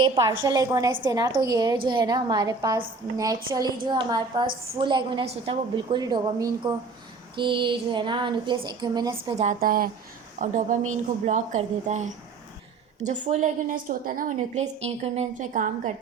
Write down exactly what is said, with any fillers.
ये पार्शल एगोनेस्ट है ना, तो ये जो है ना हमारे पास नेचुरली जो हमारे पास फुल एगोनेस्ट होता है वो बिल्कुल ही डोपामिन को कि जो है ना न्यूक्लियस एक्यूमिनेस पे जाता है और डोपामिन को ब्लॉक कर देता है। जो फुल एगोनिस्ट होता है ना वो न्यूक्लियस एक्यूमिनेस पे काम करता